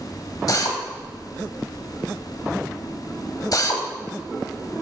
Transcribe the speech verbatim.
(no speech)